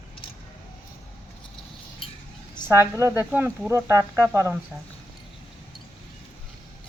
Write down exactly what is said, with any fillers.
শাকগুলো দেখুন পুরো টাটকা পালং শাক।